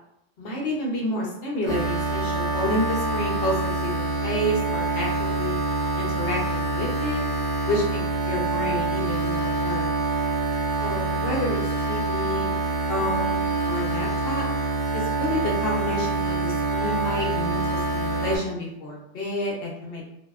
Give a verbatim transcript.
might even be more stimulating since you're holding the screen closer to your face or actively interacting with it, which can keep your brain even more alert. So, whether it's T V, phone, or laptop, it's really the combination of the screen light and mental stimulation before bed that can make